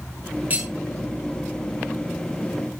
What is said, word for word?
(no speech)